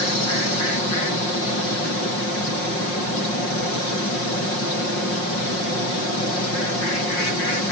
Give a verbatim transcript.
(no speech)